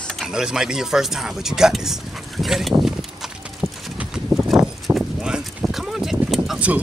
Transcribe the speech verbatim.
I know this might be your first time, but you got this. Ready? One. Come on, oh. Two.